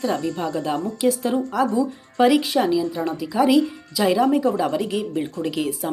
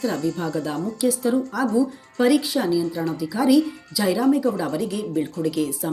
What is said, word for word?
ವಿಭಾಗದ ಮುಖ್ಯಸ್ಥರು ಹಾಗೂ ಪರೀಕ್ಷಾ ನಿಯಂತ್ರಣಾಧಿಕಾರಿ ಜಯರಾಮೇಗೌಡ ಅವರಿಗೆ ಬೀಳ್ಕೊಡುಗೆ